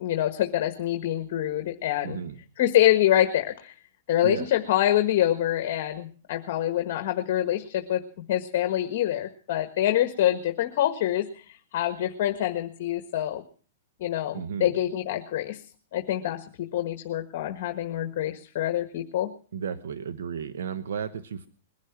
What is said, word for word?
you know, took that as me being rude and Mhm. crusaded me right there. The Yeah. relationship probably would be over, and I probably would not have a good relationship with his family either, but they understood different cultures have different tendencies, so, you know, they Mhm. gave me that grace. I think that's what people need to work on, having more grace for other people. Definitely agree, and I'm glad that you